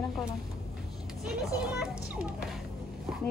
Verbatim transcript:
Sini sini mancing.